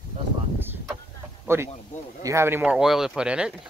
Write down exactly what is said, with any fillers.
That's fine. What do you, do you have any more oil to put in it?